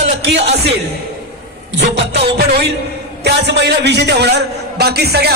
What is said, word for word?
नक्की असेल, जो पत्ता ओपन होईल त्याच महिला विजेत्या होणार. बाकी सगळ्या